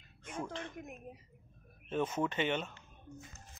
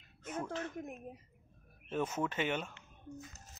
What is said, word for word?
foot ये foot है गला